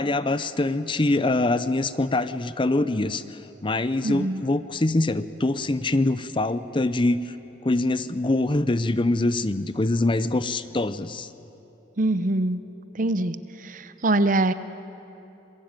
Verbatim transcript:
Variar bastante, ah, as minhas contagens de calorias, mas eu Hum. vou ser sincero, tô sentindo falta de coisinhas gordas, digamos assim, de coisas mais gostosas. Uhum, entendi. Olha